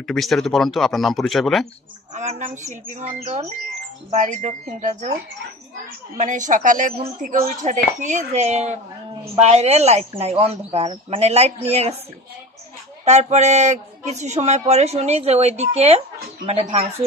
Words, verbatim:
একটু বিস্তারিত বলুন তো, আপনার নাম পরিচয় বলে। আমার নাম শিল্পী মন্ডল, বাড়ি দক্ষিণ রাজর। মানে সকালে ঘুম থেকে উঠে দেখি যে বাইরে লাইট নাই, অন্ধকার, মানে লাইট নিয়ে গেছে। তারপরে কিছু সময় পরে শুনি যে ওইদিকে মানে ভাঙচুর